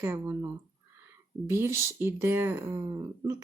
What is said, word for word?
таке воно. Більш іде, ну,